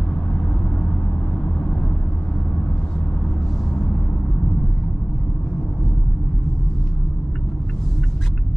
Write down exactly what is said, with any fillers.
(no speech)